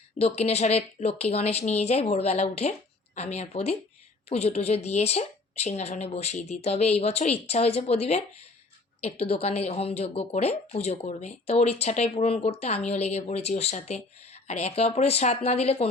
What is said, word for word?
দক্ষিণেশ্বরে লক্ষ্মী গণেশ নিয়ে যাই ভোরবেলা উঠে, আমি আর প্রদীপ পুজো টুজো দিয়ে এসে সিংহাসনে বসিয়ে দিই। তবে এই বছর ইচ্ছা হয়েছে প্রদীপের একটু দোকানে হোমযজ্ঞ করে পুজো করবে, তো ওর ইচ্ছাটাই পূরণ করতে আমিও লেগে পড়েছি ওর সাথে। আর একে অপরের সাথ না দিলে